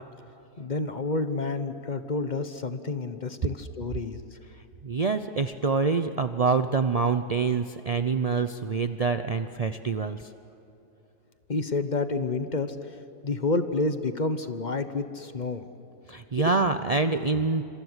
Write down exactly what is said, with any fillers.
Then old man uh, told us something interesting stories. Yes, stories about the mountains, animals, weather, and festivals. He said that in winters the whole place becomes white with snow. Yeah, and in